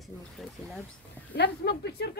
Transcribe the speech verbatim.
Si Miss Prezi Labs. Labs, mag-picture ka.